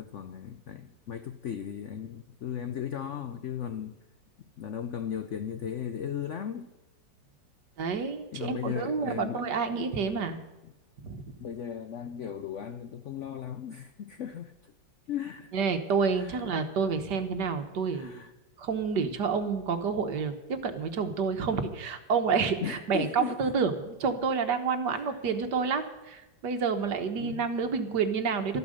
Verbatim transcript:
Còn đấy, mấy chục tỷ thì anh cứ em giữ cho, chứ còn đàn ông cầm nhiều tiền như thế thì dễ hư lắm. Đấy, chị Còn em bây phụ giờ nữ người bọn tôi ai nghĩ thế mà. bây giờ đang kiểu đủ ăn tôi không lo lắm. Thế này, tôi chắc là tôi phải xem thế nào, tôi không để cho ông có cơ hội được tiếp cận với chồng tôi, không thì ông lại bẻ cong tư tưởng. Chồng tôi là đang ngoan ngoãn nộp tiền cho tôi lắm, bây giờ mà lại đi nam nữ bình quyền như nào đấy được